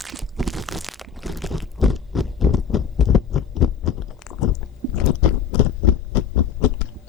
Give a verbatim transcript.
(no speech)